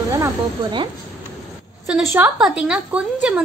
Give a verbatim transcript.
நான் போக போறேன். ஸோ இந்த ஷாப் பார்த்தீங்கன்னா கொஞ்சம்